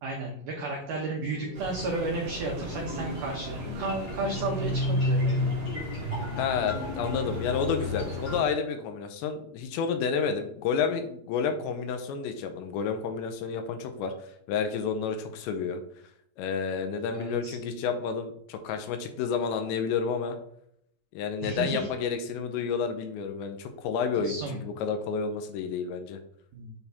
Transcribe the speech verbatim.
Aynen. Ve karakterlerin büyüdükten sonra öyle bir şey atırsak sen karşı ka karşı saldırıya çıkmak üzereyim. He, anladım. Yani o da güzelmiş. O da ayrı bir kombinasyon. Hiç onu denemedim. Golem golem kombinasyonu da hiç yapmadım. Golem kombinasyonu yapan çok var ve herkes onları çok sövüyor. Ee, neden bilmiyorum Evet. çünkü hiç yapmadım. Çok karşıma çıktığı zaman anlayabiliyorum ama yani neden yapma gereksinimi duyuyorlar bilmiyorum. Yani çok kolay bir oyun çünkü Dostum, bu kadar kolay olması da iyi değil bence.